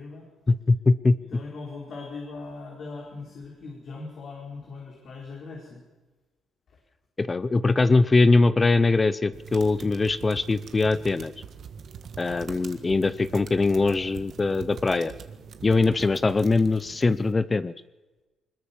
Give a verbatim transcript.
E também com vontade de ir lá, de ir lá conhecer aquilo. Já me falaram muito bem das praias da Grécia. Epá, eu, eu por acaso não fui a nenhuma praia na Grécia, porque a última vez que lá estive fui a Atenas. Ahm, e ainda fica um bocadinho longe da, da praia. E eu ainda por cima estava mesmo no centro de Atenas.